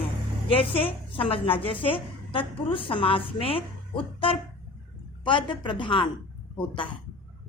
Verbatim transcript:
हैं। जैसे समझना, जैसे तत्पुरुष समास में उत्तर पद प्रधान होता है,